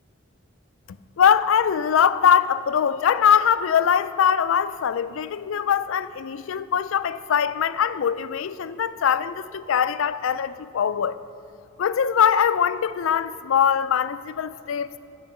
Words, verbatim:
Well, I love that approach, and I have realized that while celebrating gives us an initial push of excitement and motivation, the challenge is to carry that energy forward. Which is why I want to plan small, manageable steps